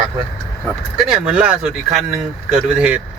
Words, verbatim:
เลยก็เนี่ยเหมือนล่าสุดอีกคันหนึ่งเกิดอุบัติเหตุ